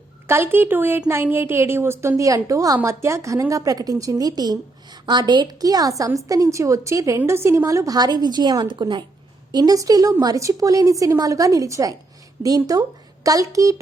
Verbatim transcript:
కల్కి two eight nine eight ఏడీ వస్తుంది అంటూ ఆ మధ్య ఘనంగా ప్రకటించింది టీం. ఆ డేట్కి ఆ సంస్థ నుంచి వచ్చి రెండు సినిమాలు భారీ విజయం అందుకున్నాయి. ఇండస్ట్రీలో మరిచిపోలేని సినిమాలుగా నిలిచాయి. దీంతో కల్కి